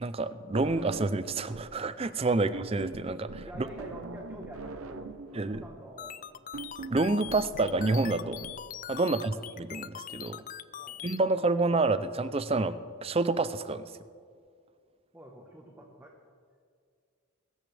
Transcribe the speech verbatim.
なんか、ロン、あ、すみません、ちょっとつまんないかもしれないですけど、なんか、ロ、いやロングパスタが日本だと、まあ、どんなパスタでもいいと思うんですけど、本場のカルボナーラでちゃんとしたのはショートパスタ使うんですよ。